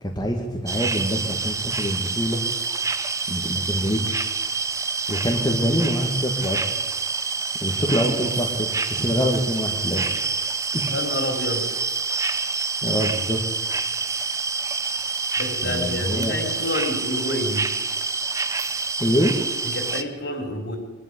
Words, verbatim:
كانت عايزه تتعادل بس عشان تاخد البطوله ما تغلبش، وكان كسبانين واحد صفر بعد والشوط الاول كان واحد صفر بس الغلبه اتنين واحد في الاخر. يا نهار ابيض. اه بالظبط. بس يعني دي كانت الصوره الاوروجواي. ايه؟ دي كانت الصوره الاوروجواي.